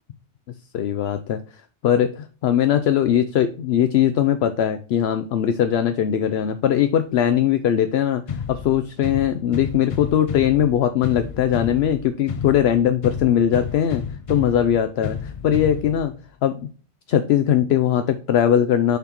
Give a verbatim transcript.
सही बात है। पर हमें ना, चलो ये च- ये चीज़ें तो हमें पता है कि हाँ अमृतसर जाना है, चंडीगढ़ जाना है, पर एक बार प्लानिंग भी कर लेते हैं ना। अब सोच रहे हैं, देख मेरे को तो ट्रेन में बहुत मन लगता है जाने में, क्योंकि थोड़े रैंडम पर्सन मिल जाते हैं तो मज़ा भी आता है। पर ये है कि ना, अब छत्तीस घंटे वहाँ तक ट्रैवल करना